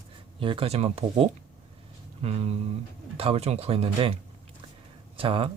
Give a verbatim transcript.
여기까지만 보고 음, 답을 좀 구했는데, 자